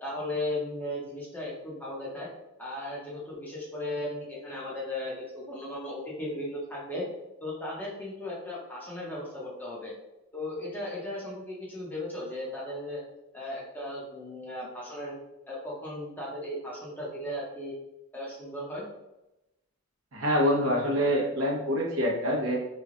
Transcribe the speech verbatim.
তাহলে উম, এই জিনিসটা একটু ভালো দেখায়। আর যেহেতু বিশেষ করে উম, এখানে আমাদের আহ, কিছু গণ্যমান্য অতিথিবৃন্দ থাকবে, তো তাদের কিন্তু একটা ভাষণের ব্যবস্থা করতে হবে। তো এটা এটা সম্পর্কে কিছু ভেবেছো যে তাদের আহ, একটা উম, আহ, ভাষণের আহ, কখন তাদের এই ভাষণটা দিলে আর কি আহ, সুন্দর হয়? হ্যাঁ বন্ধু, আসলে প্ল্যান করেছি একটা,